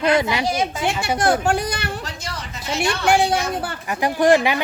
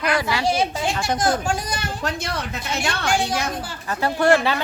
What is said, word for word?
พื้นนั้นเอาทั้งพื้นคนโยดแต่กระโดดเอาทั้งพื้นนั้น